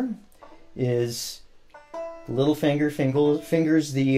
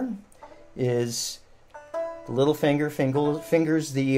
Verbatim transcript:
is the little finger finger fingers the